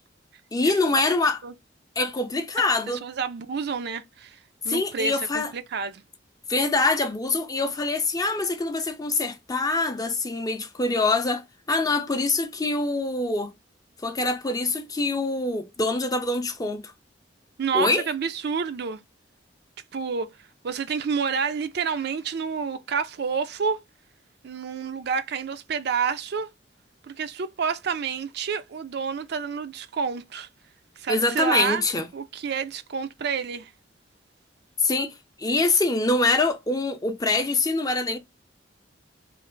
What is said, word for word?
E não era uma... É complicado. As pessoas abusam, né? Sim, no preço, e eu fa... é complicado. Verdade, abusam. E eu falei assim, ah, mas aqui não vai ser consertado, assim, meio de curiosa. Ah, não, é por isso que o... Falou que era por isso que o dono já tava dando desconto. Nossa, Oi? Que absurdo. Tipo, você tem que morar literalmente no cafofo, num lugar caindo aos pedaços, porque supostamente o dono tá dando desconto. Sabe Exatamente. Lá o que é desconto pra ele. Sim, e assim, não era um... O prédio em si não era nem